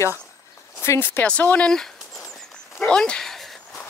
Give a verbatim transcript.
für fünf Personen. Und